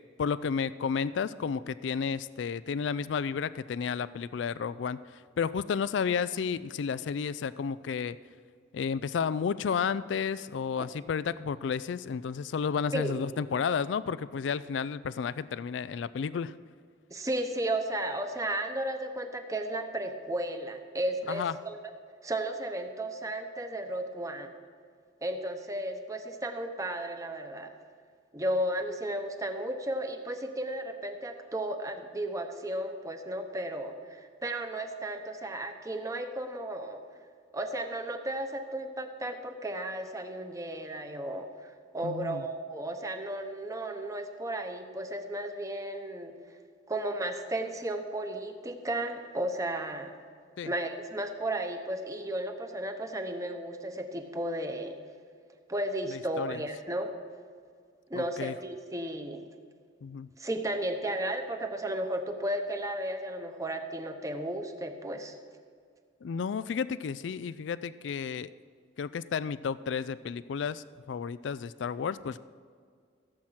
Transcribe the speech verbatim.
por lo que me comentas, como que tiene, este, tiene la misma vibra que tenía la película de Rogue One. Pero justo no sabía si, si la serie, o sea, como que eh, empezaba mucho antes o así, pero ahorita porque lo dices, entonces solo van a ser esas dos Sí. temporadas, ¿no? Porque pues ya al final el personaje termina en la película. Sí, sí, o sea, o sea, Andor haz de cuenta que es la precuela, es, es- son, Ajá. son los eventos antes de Rogue One. Entonces, pues sí está muy padre, la verdad. Yo, a mí sí me gusta mucho y pues sí tiene de repente acto, a- digo acción, pues no, pero, pero no es tanto, o sea, aquí no hay como, o sea, no, no te vas a tú impactar porque, ay, salió un Jedi o, o Ujú. Grogu, o sea, no, no, no es por ahí, pues es más bien como más tensión política, o sea, ma- Sí. es más por ahí, pues, y yo en lo personal, pues a mí me gusta ese tipo de, pues, de De historias, historias. ¿no? No Ok. sé a ti si, Ujú. si también te agrade, porque pues a lo mejor tú puedes que la veas y a lo mejor a ti no te guste, pues. No, fíjate que sí, y fíjate que creo que está en mi top tres de películas favoritas de Star Wars, pues